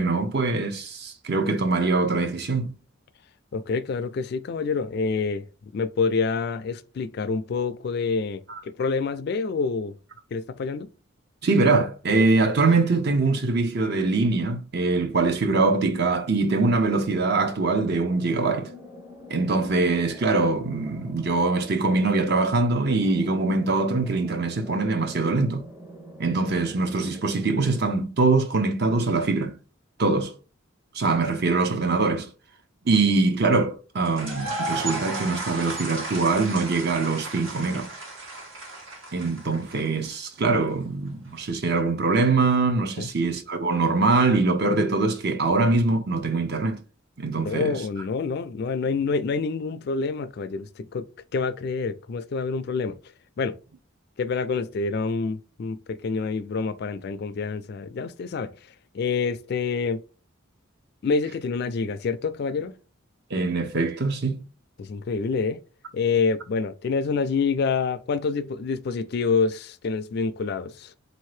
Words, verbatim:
no, pues creo que tomaría otra decisión. Ok, claro que sí, caballero. Eh, ¿me podría explicar un poco de qué problemas ve o qué le está fallando? Sí, verá, eh, actualmente tengo un servicio de línea, el cual es fibra óptica, y tengo una velocidad actual de un gigabyte. Entonces, claro, mm, yo estoy con mi novia trabajando y llega un momento a otro en que el internet se pone demasiado lento. Entonces, nuestros dispositivos están todos conectados a la fibra, todos. O sea, me refiero a los ordenadores. Y claro, am, resulta que nuestra velocidad actual no llega a los cinco megas. Entonces, claro, no sé si hay algún problema, no sé si es algo normal y lo peor de todo es que ahora mismo no tengo internet. No, Entonces, no, no, no, no hay, no hay, no hay ningún problema, caballero. ¿Usted co- qué va a creer? ¿Cómo es que va a haber un problema? Bueno, qué pena con usted. Era un, un pequeño ahí broma para entrar en confianza. Ya usted sabe. Este, me dice que tiene una giga, ¿cierto, caballero? en efecto, sí. Es increíble, ¿eh? Eh, bueno, tienes una giga. ¿Cuántos dispo- dispositivos tienes vinculados?